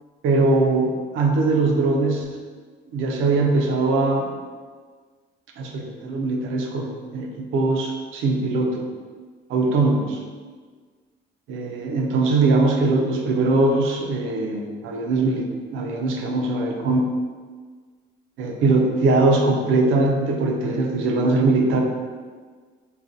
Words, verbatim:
pero antes de los drones ya se había empezado a, a experimentar los militares con equipos sin piloto, autónomos. Eh, entonces, digamos que los, los primeros eh, aviones, aviones que vamos a ver con, eh, piloteados completamente por inteligencia artificial van a ser militares.